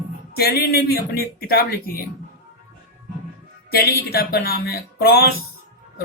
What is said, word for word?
केली ने भी अपनी किताब लिखी है। केली की किताब का नाम है क्रॉस